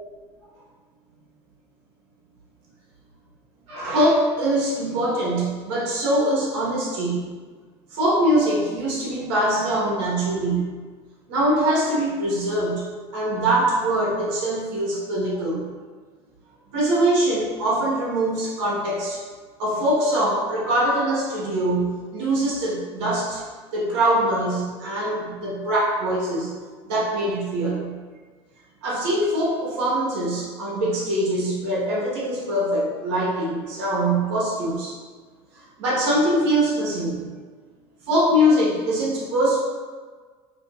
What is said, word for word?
Hope is important, but so is honesty. Folk music used to be passed down naturally. Now it has to be preserved, and that word itself feels clinical. Preservation often removes context. A folk song recorded in a studio loses the dust, the crowd noise, and the cracked voices that made it real. I've seen folk performances on big stages where everything is perfect lighting, sound, costumes but something feels missing. Folk music isn't supposed